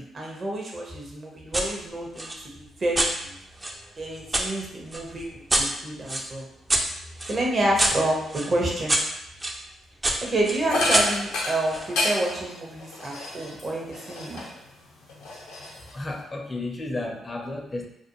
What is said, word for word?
and you've always watched his movie, you always know things to be very, then it means the movie will be good as well. So let me ask um, the question. Okay, do you actually uh, prefer watching movies at home or in the cinema? Okay, the truth is that I've not tested